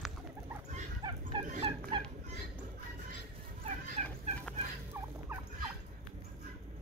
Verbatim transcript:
(no speech)